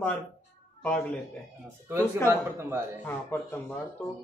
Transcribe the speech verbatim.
बार भाग लेते हैं। तो उसके बाद प्रथम बार है। हाँ प्रथम बार तो